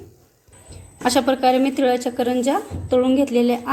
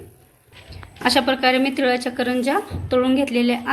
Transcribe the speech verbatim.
अशा प्रकारे मी तिळाच्या करंज्या तळून घेतलेल्या